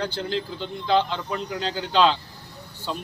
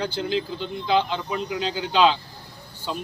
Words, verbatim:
चरणी कृतज्ञता अर्पण करण्याकरिता